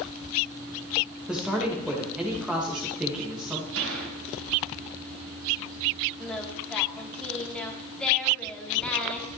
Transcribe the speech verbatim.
The starting point of any process of thinking is something. Most that and Tino, they're really nice.